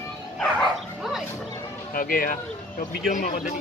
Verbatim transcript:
Okay ha. So, video mo ako dali.